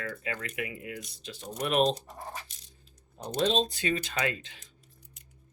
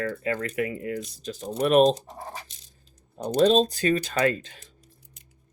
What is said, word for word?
everything is just a little, a little too tight.